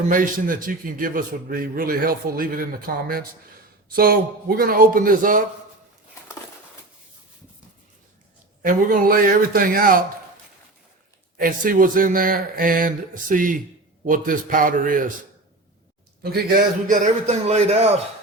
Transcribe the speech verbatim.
information that you can give us would be really helpful. Leave it in the comments. So we're going to open this up and we're going to lay everything out and see what's in there and see what this powder is. Okay guys, we got everything laid out